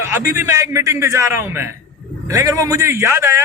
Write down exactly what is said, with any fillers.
अभी भी मैं एक मीटिंग में जा रहा हूं मैं, लेकिन वो मुझे याद आया